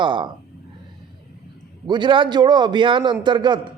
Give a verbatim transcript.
ગુજરાત જોડો અભિયાન અંતર્ગત